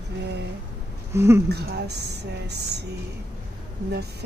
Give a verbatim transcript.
vais grâce si ne fait